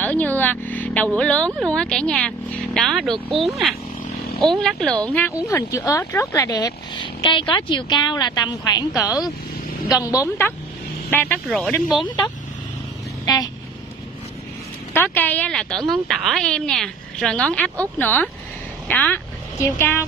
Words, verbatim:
ở như đầu đũa lớn luôn á cả nhà. Đó, được uống nè, uống lắc lượng ha, uống hình chữ ớt rất là đẹp. Cây có chiều cao là tầm khoảng cỡ gần bốn tấc, ba tấc rưỡi đến bốn tấc. Đây, có cây là cỡ ngón trỏ em nè, rồi ngón áp út nữa. Đó, chiều cao